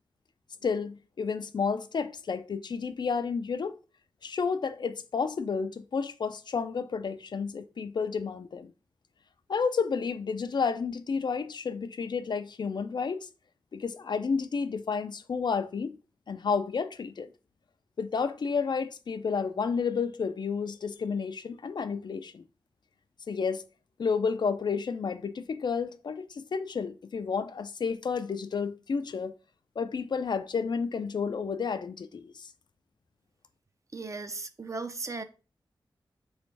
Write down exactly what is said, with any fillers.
Still, even small steps like the G D P R in Europe show that it's possible to push for stronger protections if people demand them. I also believe digital identity rights should be treated like human rights because identity defines who are we and how we are treated. Without clear rights, people are vulnerable to abuse, discrimination, and manipulation. So, yes, global cooperation might be difficult, but it's essential if we want a safer digital future where people have genuine control over their identities. Yes, well said.